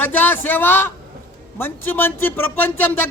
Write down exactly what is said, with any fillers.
ప్రజా సేవ మంచి మంచి ప్రపంచం